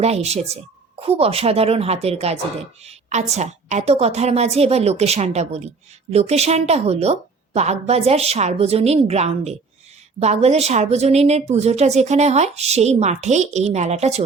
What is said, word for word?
ওরা এসেছে, খুব অসাধারণ হাতের কাজ এদের। আচ্ছা, এত কথার মাঝে এবার লোকেশানটা বলি। লোকেশানটা হলো বাগবাজার সার্বজনীন গ্রাউন্ডে। বাগবাজার সার্বজনীনের পুজোটা যেখানে হয় সেই মাঠেই এই মেলাটা চলে।